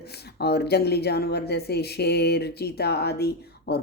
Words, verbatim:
और जंगली जानवर जैसे शेर, चीता आदि और